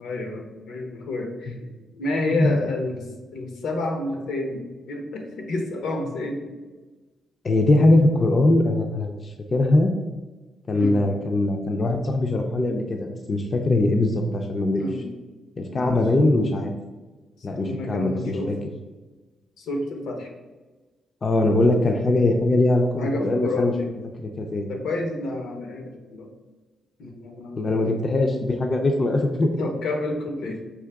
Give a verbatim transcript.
ايوه، عيد اخويا. ما هي الس- السبع مثاني؟ ايه ال- إيه السبع مثاني؟ هي دي حاجة في القرآن، أنا أنا مش فاكرها. مم. كان كان كان واحد صاحبي شرحها لي قبل كده، بس مش فاكر هي إيه بالظبط عشان ما مم. أكدبش. الكعبة ماشي. باين، مش عارف. لا مش ستون الكعبة، جنب بس مش سورة فاكر. سورة الفتح. اه انا بقول لك كان حاجه، هي حاجه ليها علاقه حاجة في بالقران، بس انا القرآن. مش متذكر هي كانت ايه. ده كويس إن أنا عارف والله. ما انا ما جبتهاش، دي حاجه رخمه قوي. طب كمل الكوبليه.